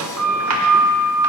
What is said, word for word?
(no speech)